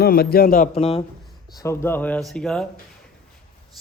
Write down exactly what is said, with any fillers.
ਮੱਝਾਂ ਦਾ ਆਪਣਾ ਸੌਦਾ ਹੋਇਆ ਸੀਗਾ